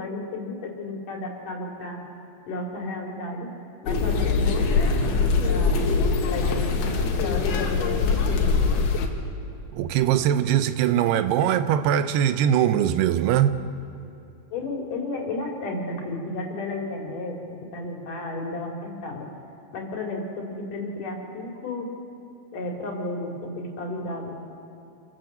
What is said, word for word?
We also have that O que você disse que ele não é bom é para a parte de números mesmo, né? Ele, ele, ele acerta, assim, já tiver na internet, está no bar, ele não acertava. Mas, por exemplo, se eu pedir para ele criar cinco é, problemas, eu tenho que validar